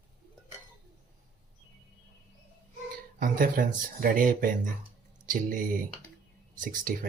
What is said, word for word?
అంతే friends, ready అయిపోయింది chilli sixty five.